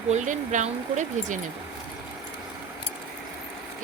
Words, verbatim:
Golden brown করে ভেজে নেব।